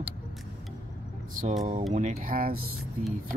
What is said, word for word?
So when it has the